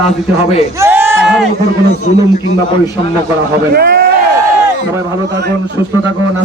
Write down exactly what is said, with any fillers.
দিতে হবে, তার উপর কোনো জুলুম কিংবা বৈষম্য করা হবে না। সবাই ভালো থাকুন, সুস্থ থাকুন।